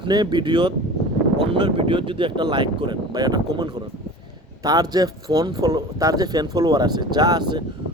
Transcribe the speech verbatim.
আপনি ভিডিওত অন্যের ভিডিওত যদি একটা লাইক করেন বা একটা কমেন্ট করেন, তার যে ফোন ফলো তার যে ফ্যান ফলোয়ার আছে যা আছে